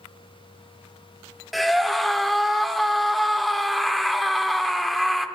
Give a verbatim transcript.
(no speech)